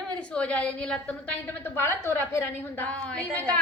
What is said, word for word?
ਮੇਰੀ ਸੋਚ ਆ ਜਾਂਦੀ ਲੱਤ ਨੂੰ, ਤਾਂ ਹੀ ਤਾਂ ਮੈਂ ਤਾਂ ਬਾਹਲਾ ਤੋਰਾ ਫੇਰਾ ਨਹੀਂ ਹੁੰਦਾ, ਨਹੀਂ ਮੈਂ ਤਾਂ